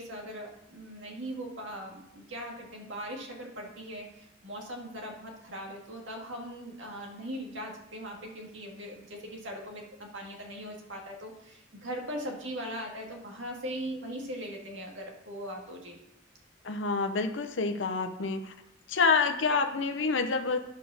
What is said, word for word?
अगर उम, नहीं हो पा क्या कहते हैं बारिश अगर पड़ती है, मौसम ज़रा बहुत ख़राब है, तो तब हम अ, नहीं जा सकते वहाँ पे क्योंकि अब जैसे कि सड़कों में इतना पानी अगर नहीं हो पाता है, तो घर पर सब्ज़ी वाला आता है, तो वहाँ से ही वहीं से ले लेते हैं अगर हुआ तो। जी। हाँ, बिल्कुल सही कहा आपने। अच्छा, क्या आपने भी मतलब